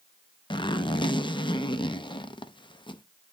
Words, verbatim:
(no speech)